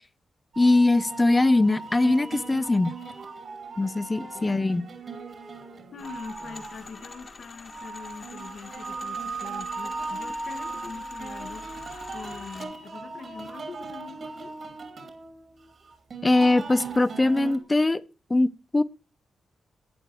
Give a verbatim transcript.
Y estoy adivina, adivina qué estoy haciendo. No sé si, si adivina. Mm, pues a ti te gusta ser inteligente, que te gusta estudiar. Entonces, yo creo que estamos estudiando con... ¿Estás aprendiendo algo? ¿Estás haciendo un curso? Eh, pues propiamente un cubo.